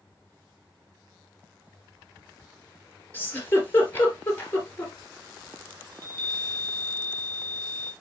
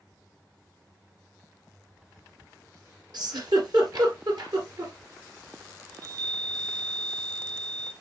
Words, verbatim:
(no speech)